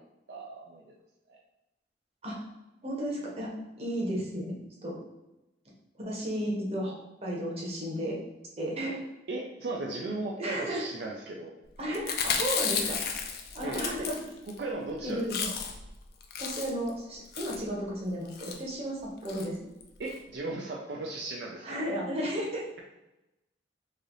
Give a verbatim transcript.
た思い出ですね。あ、本当ですか。いや、いいですね。ちょっと、私、実は北海道出身でして。え、そうなんですか？自分も北海道出身なんですけど。あれ、そうなんですか。あら、え、北海道のどちいいですね。らですか？私、あの、し今違うとこ住んでますけど、出身は札幌です。え、自分も札幌出身なんですよ。はい、あれ